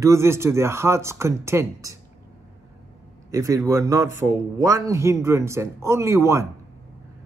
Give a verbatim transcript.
do this to their heart's content, if it were not for one hindrance and only one,